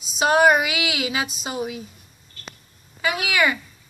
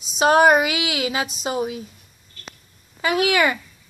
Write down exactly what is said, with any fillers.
Sorry, not Zoe. Come here.